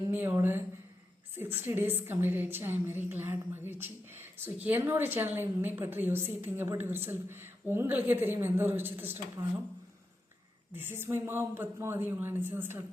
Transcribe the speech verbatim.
இன்னையோட sixty days complete ஆயிடுச்சு. I am very glad, மகிழ்ச்சி. ஸோ என்னோட சேனலை என்னை பற்றி யோசி, திங்க் அபவுட் யுவர் செல்ஃப். உங்களுக்கே தெரியும் எந்த ஒரு விஷயத்தை ஸ்டார்ட் பண்ணாலும். This is my mom Padmavathi. இவங்களாம் நிச்சயம் ஸ்டார்ட்